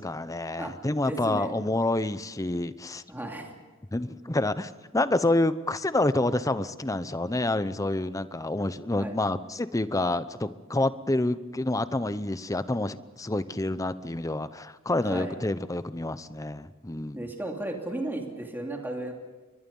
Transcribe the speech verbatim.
からね。でもやっぱおもろいし、はい。だから、なんかそういう癖のある人が私多分好きなんでしょうね。ある意味そういうなんか面白い、はい、まあ癖っていうか、ちょっと変わってるけど頭いいですし、頭もすごい切れるなっていう意味では、彼のよくテレビとかよく見ますね。うん。で、しかも彼、こびないですよね。なんか上、